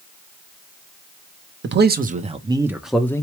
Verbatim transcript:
The place was without meat or clothing.